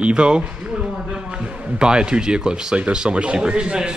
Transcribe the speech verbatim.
Evo, buy a two G Eclipse. Like, they're so much cheaper.